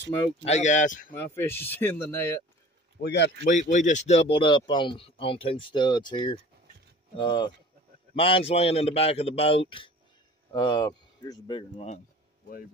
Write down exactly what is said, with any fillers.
Smoke. Hey my, guys, my fish is in the net. We got we we just doubled up on on two studs here. Uh, mine's laying in the back of the boat. Uh, here's a bigger one, mine. Way